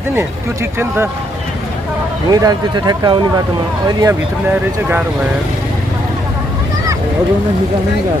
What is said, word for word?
नि त्यो ठिक थियो नि त उही राख्दैछ ठ्याक्क आउने बाटोमा अहिले यहाँ भित्र ल्याएर चाहिँ गाह्रो भयो अरू निकाल्नु नि गाह्रो